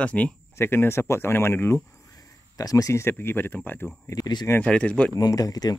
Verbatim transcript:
atas ni saya kena support kat mana-mana dulu. Tak semestinya saya pergi pada tempat tu. Jadi, jadi dengan cara tersebut memudahkan kita